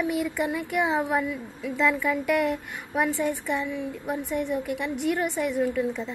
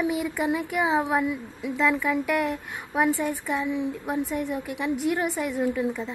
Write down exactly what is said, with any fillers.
మీరు కనుక వన్ దానికంటే వన్ సైజ్ కానీ వన్ సైజ్ ఓకే కానీ జీరో సైజ్ ఉంటుంది కదా,